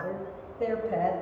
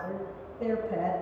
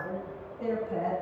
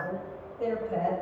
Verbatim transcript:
their pet.